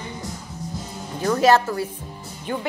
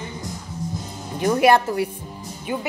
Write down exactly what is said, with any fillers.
You have to be, you be